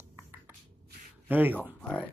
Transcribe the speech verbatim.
There you go. All right.